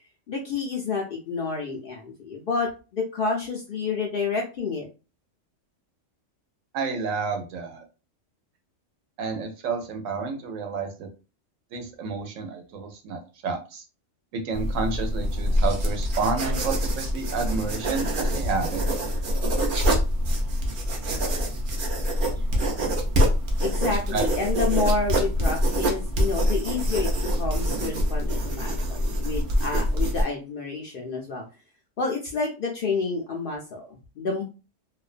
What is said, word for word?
The key is not ignoring envy, but the consciously redirecting it. I love that. And it feels empowering to realize that these emotions are tools, not traps. We can consciously choose how to respond and cultivate the admiration as a habit. Right. Exactly, and the more we practice, you know, the easier it becomes to respond automatically with uh, with the admiration as well. Well, it's like the training a muscle. The